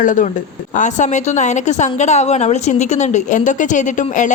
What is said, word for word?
ഉള്ളതുകൊണ്ട്. ആ സമയത്ത് നയനക്ക് സങ്കടമാവുകയാണ്. അവൾ ചിന്തിക്കുന്നുണ്ട് എന്തൊക്കെ ചെയ്തിട്ടും